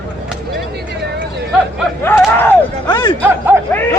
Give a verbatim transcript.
Hey! Hey! Hey!